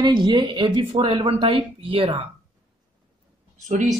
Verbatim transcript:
ये A B four L one type ये रहा। सॉरी